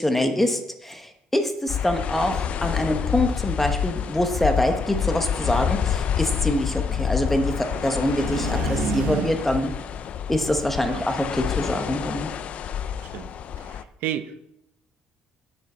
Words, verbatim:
ist, ist es dann auch an einem Punkt zum Beispiel, wo es sehr weit geht, sowas zu sagen, ist ziemlich okay. Also wenn die Person wirklich aggressiver wird, dann ist das wahrscheinlich auch okay zu sagen. Dann. Hey,